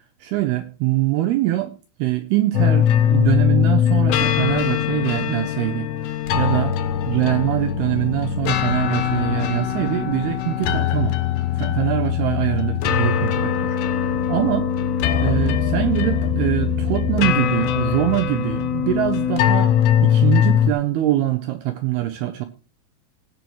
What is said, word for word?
Şöyle, Mourinho, eee, Inter döneminden sonra Fenerbahçe'ye gel gelseydi ya da Real Madrid döneminden sonra Fenerbahçe'ye gel gelseydi diyecektim ki tamam, Fe Fenerbahçe ay ayarında bir teknik direktör. Ama eee, sen gidip eee, Tottenham gibi, Roma gibi biraz daha ikinci planda olan ta takımları ça ça